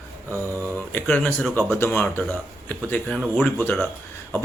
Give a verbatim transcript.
ఎక్కడైనా సరే ఒక అబద్ధం ఆడతాడా, లేకపోతే ఎక్కడైనా ఓడిపోతాడా?